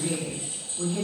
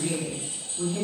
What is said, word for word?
Yes.